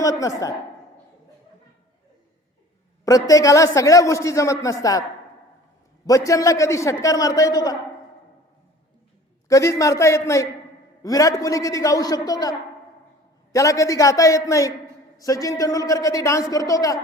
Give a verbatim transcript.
जमत नसतात, प्रत्येकाला सगळ्या गोष्टी जमत नसतात. बच्चनला कधी षटकार मारता येतो का? कधीच मारता येत नाही. विराट कोहली कधी गाऊ शकतो का? त्याला कधी गाता येत नाही. सचिन तेंडुलकर कधी डान्स करतो का?